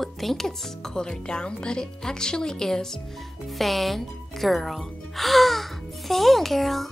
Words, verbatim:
would think it's cooler down, but it actually is Fangirl. Fangirl?